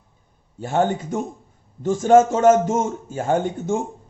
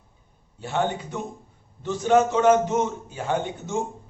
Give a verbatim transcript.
यहाँ लिख दूं, दूसरा थोड़ा दूर यहाँ लिख दूं,